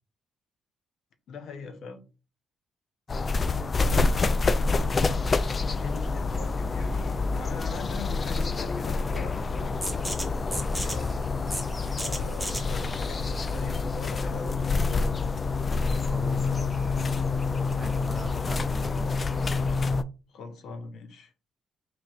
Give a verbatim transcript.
ده حقيقة فعلا. في مشكلة كتير يعني. أنا أنا عايز أقول لك في حاجة تانية جدا برضه برضه بخصوص الموضوع ده. في في ثانية ثواني كده بس معلش. خلصانة ماشي.